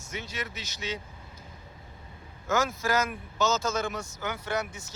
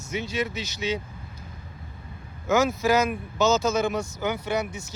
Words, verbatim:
zincir dişli. Ön fren balatalarımız, ön fren diski